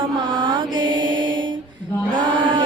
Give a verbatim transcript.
मागे